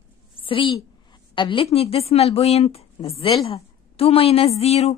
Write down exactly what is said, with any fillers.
ثلاثة قابلتني الديسمال بوينت نزلها. اتنين ماينس صفر